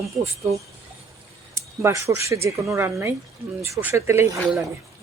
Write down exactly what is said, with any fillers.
পোস্ত বা সর্ষে যে কোনো রান্নাই সর্ষের তেলেই ভালো লাগে।